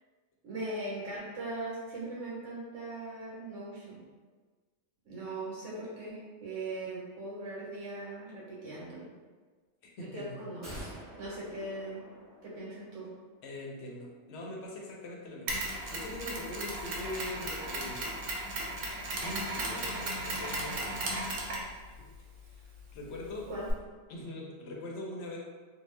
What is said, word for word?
Me encanta, siempre me encanta Notion. No sé por qué. Eh, puedo durar días repitiéndolo. Me quedo con Notion. No sé qué, qué piensas tú. Eh, entiendo. No, me pasa exactamente lo mismo. Yo también me recuerdo siempre el... Recuerdo, ¿Cuál? ujú, recuerdo una vez